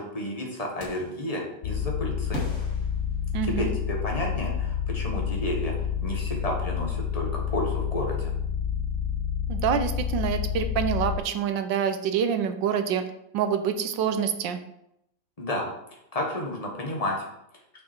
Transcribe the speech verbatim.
появиться аллергия из-за пыльцы. Теперь Мгм. тебе понятнее, почему деревья не всегда приносят только пользу в городе? Да, действительно, я теперь поняла, почему иногда с деревьями в городе могут быть и сложности. Да, также нужно понимать,